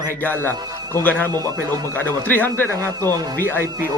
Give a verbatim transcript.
higala kung ganahan mo mapil og magkaadlaw. three hundred ang atong V I P